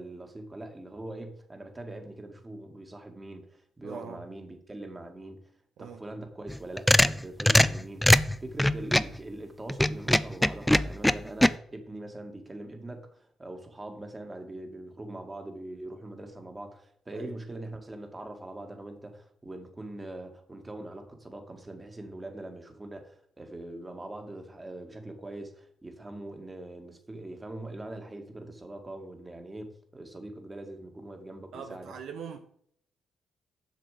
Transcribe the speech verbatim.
اللصيقه، لا اللي هو ايه، انا بتابع ابني كده، بشوفه بيصاحب مين، بيقعد مع اه مين، بيتكلم مع مين، طب اه فلان ده كويس ولا لا، طب فلان ده مين. فكره ال- ال- التواصل بين الاسر وبعضها، يعني مثلا انا ابني مثلا بيكلم ابنك، او صحاب مثلا عادي بي- بي- بيخرجوا مع بعض، بيروحوا المدرسه مع بعض، فايه ايوه المشكله ان احنا مثلا نتعرف على بعض انا وانت، ونكون ونكون علاقه صداقه مثلا، بحيث ان اولادنا لما يشوفونا في مع بعض في- بشكل كويس، يفهموا ان إن سف- يفهموا المعنى الحقيقي لفكره الصداقه، وان يعني ايه صديقك ده لازم يكون واقف جنبك اه ويساعدك. بتعلمهم